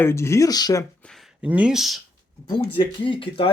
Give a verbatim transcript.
гірше, ніж будь-який китайський